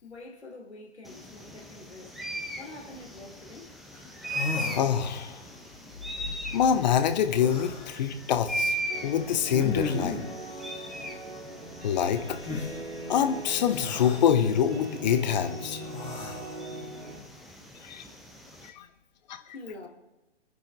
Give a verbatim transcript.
Wait for the weekend to get interest. What happened at work today? Ah, my manager gave me three tasks with the same deadline. Like, I'm some superhero with eight hands. Love.